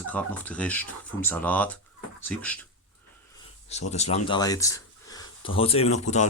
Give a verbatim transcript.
gerade noch die Rest vom Salat. Siehst du? So, das langt aber jetzt. Da hat es eben noch brutal